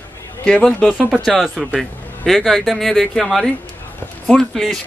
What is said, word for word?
केवल दो सौ पचास रुपये। एक आइटम ये देखिए हमारी फुल फ्लीश